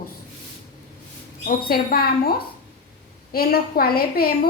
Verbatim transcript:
observamos, en los cuales vemos